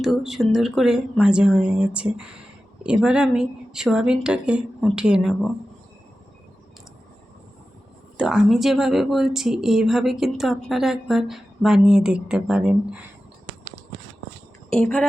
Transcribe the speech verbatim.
তো সুন্দর করে ভাজা হয়ে গেছে। এবার আমি সোয়াবিনটাকে উঠিয়ে নেব। তো আমি যেভাবে বলছি এইভাবে কিন্তু আপনারা একবার বানিয়ে দেখতে পারেন। এবার